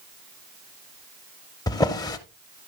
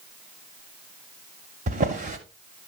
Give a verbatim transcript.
(no speech)